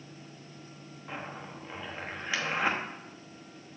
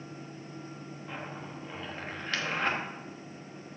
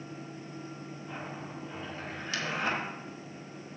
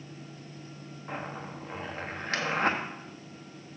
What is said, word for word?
(no speech)